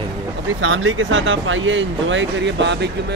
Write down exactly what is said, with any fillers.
अपनी फैमिली के साथ आप आइए, एंजॉय करिए बारबेक्यू में।